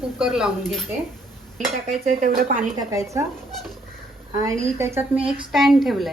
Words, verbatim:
Cooker लावून घेते. पाणी टाकायचं आहे तेवढं पाणी टाकायचं आणि त्याच्यात मी एक स्टँड ठेवलाय.